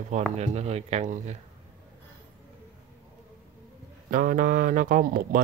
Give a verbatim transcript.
iPhone này nó hơi căng ha. Nó nó nó có một bên